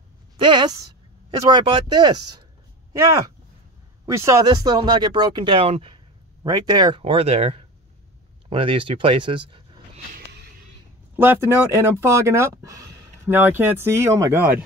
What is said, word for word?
This is where I bought this. Yeah. We saw this little nugget broken down right there or there. One of these two places. Left a note and I'm fogging up. Now I can't see. Oh my God.